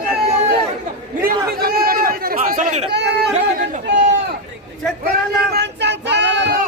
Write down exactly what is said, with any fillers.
शेतकऱ्यांना